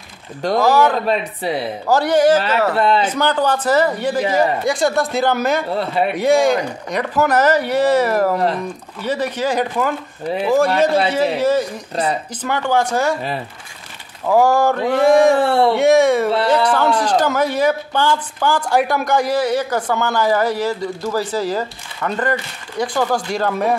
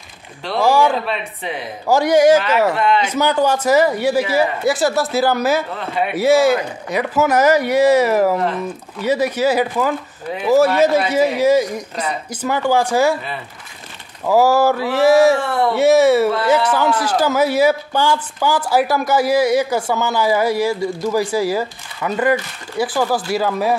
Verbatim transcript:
दो ईयरबड्स और ये एक स्मार्ट वॉच है। ये देखिए एक सौ दस दिरहम में ये हेडफोन है। ये ये देखिए हेडफोन। ओ ये देखिए ये स्मार्ट वॉच है। और ये ये एक साउंड सिस्टम है। ये पांच पांच आइटम का ये एक सामान आया है। ये दुबई से ये हंड्रेड एक सौ दस दिरहम में।